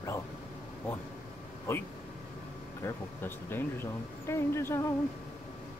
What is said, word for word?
Round one. Fight. Careful, that's the danger zone. Danger zone.